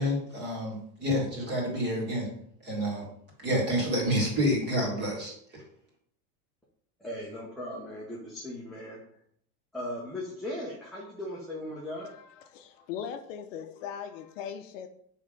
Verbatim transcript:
Okay. Um, yeah, just glad to be here again. And uh, yeah, thanks for letting me speak. God bless. Hey, no problem, man. Good to see you, man. Uh, Miss Janet, how you doing today, woman of God? Blessings and salutations